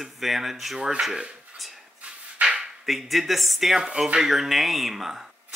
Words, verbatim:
Savannah, Georgia. They did the stamp over your name.